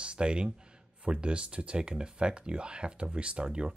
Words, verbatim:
stating for this to take an effect, you have to restart your